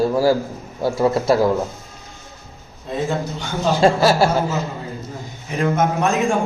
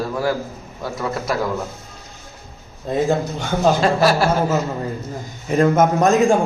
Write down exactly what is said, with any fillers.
মানে তোমার কত টাকা বলা এই দাম তো আপনি মালিকের দাম